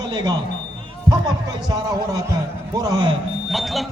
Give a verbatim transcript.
चलेगा, थम अप का इशारा हो रहा है हो रहा है मतलब